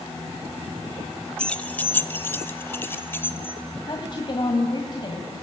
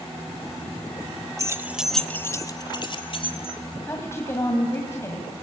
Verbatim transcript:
How did you get on with Ruth today?